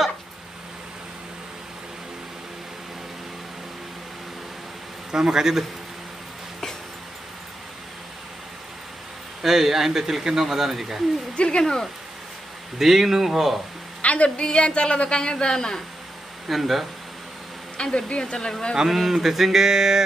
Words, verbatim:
Sama kaji deh. Eh, ain to chilken ho mada na jika. Chilken ho. Ding nu ho. Ain to design chala do kanya dana. Anda. Ain to design chala. Am tesinge